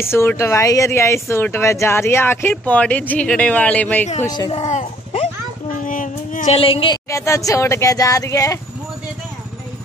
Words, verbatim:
Suit भाई अरियाई suit में जा रही है, आखिर पौड़ी झीकने वाले में खुश है। चलेंगे कहता छोड़ के जा रही है।